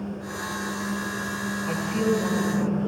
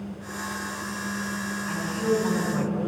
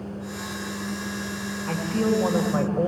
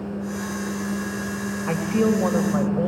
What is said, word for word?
I feel one of my